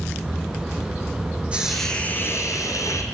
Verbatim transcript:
(no speech)